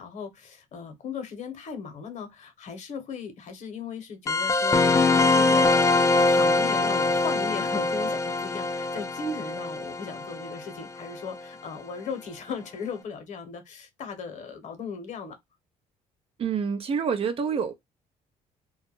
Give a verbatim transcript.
然后，呃，工作时间太忙了呢，还是会还是因为是觉得说，呃，这个行业让我创业和跟我想的不一样，在精神上我不想做这个事情，还是说，呃，我肉体上承受不了这样的大的劳动量呢？嗯，其实我觉得都有。